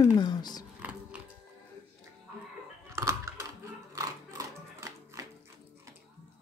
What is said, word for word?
Maus.